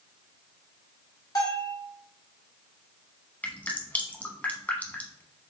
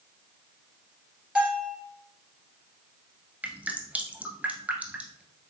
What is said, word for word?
(no speech)